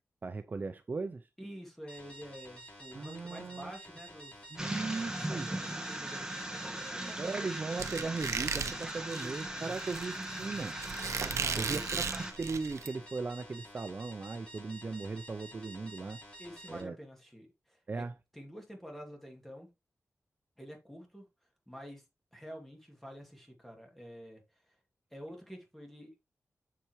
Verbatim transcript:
Pra recolher as coisas? Isso, é, ele é tipo, o rank mais baixo, né? Do... É, eles vão lá pegar revista, você tá sabendo mesmo. Caraca, eu vi isso sim, mano. Eu vi aquela parte que ele, que ele foi lá naquele salão lá e todo mundo ia morrer, ele salvou todo mundo lá. Esse vale é. a pena assistir. É. Tem, tem duas temporadas até então. Ele é curto, mas realmente vale assistir, cara. É, é outro que, tipo, ele...